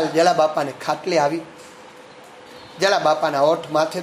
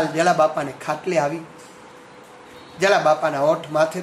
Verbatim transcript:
જલા બાપાને ખાટલે આવી જલા બાપાના ઓઠ માથે